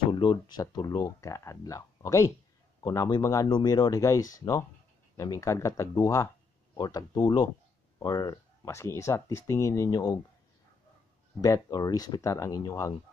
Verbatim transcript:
sulod sa tulo ka adlaw. Okay? Kung namoy mga numero guys, no? Namingkad ka tagduha or tagtulo or masking isa, testingin ninyo og bet or respetar ang inyong